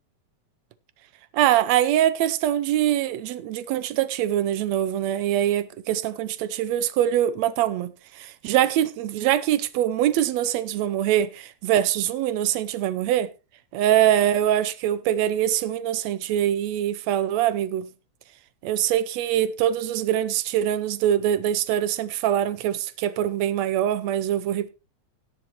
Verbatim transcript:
Ah, aí é a questão de, de, de quantitativa, né, de novo, né? E aí a questão quantitativa eu escolho matar uma. Já que, já que, tipo, muitos inocentes vão morrer versus um inocente vai morrer, é, eu acho que eu pegaria esse um inocente aí e falo, ah, amigo, eu sei que todos os grandes tiranos do- da, da história sempre falaram que, eu, que é por um bem maior, mas eu vou